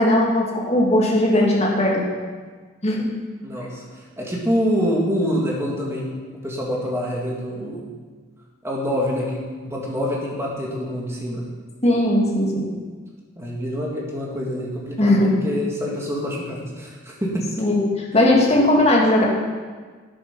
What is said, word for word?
Não, o roxo gigante na perna. Nossa. É tipo o Uno, né? Quando também o pessoal bota lá a regra do. É o nove, né? Que bota o nove e tem que bater todo mundo em cima. Sim, sim, sim. Aí vira uma, uma coisa aí complicada, né? Porque sai pessoas machucadas. Sim. Mas a gente tem que combinar de jogar.